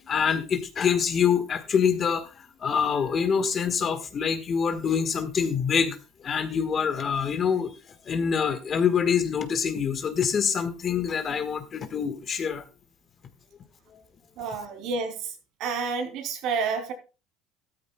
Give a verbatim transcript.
and it gives you actually the uh, you know sense of like you are doing something big, and you are uh, you know in uh, everybody is noticing you. So this is something that I wanted to share. Uh, yes, and it's fa-